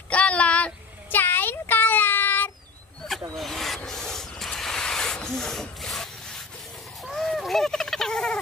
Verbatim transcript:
color, chain color.